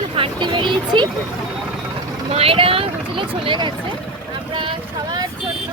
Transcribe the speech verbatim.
হাঁটতে বেরিয়েছি, মায়েরা হোটেলে চলে গেছে, আমরা খাওয়ার জন্য